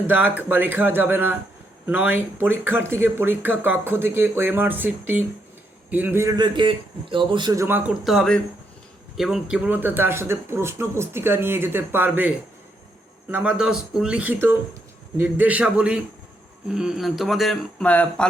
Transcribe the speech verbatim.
দাগ বা লেখা যাবে না। নয়, পরীক্ষার্থীকে পরীক্ষা কক্ষ থেকে ওএমআর সিটটি ইনভিজিলেটরকে অবশ্যই জমা করতে হবে এবং কেবলমাত্র তার সাথে প্রশ্ন পুস্তিকা নিয়ে যেতে পারবে। নাম্বার দশ, উল্লিখিত নির্দেশাবলী তোমাদের